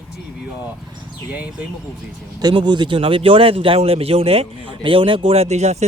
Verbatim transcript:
ကြည့်ပြီးတော့ရရင်သိမပူစီချင်းသိမပူစီချင်းနောက်ပြီးပြောတဲ့သူတိုင်းလည်းမယုံနဲ့မယုံနဲ့ကိုယ်တိုင်တေချာ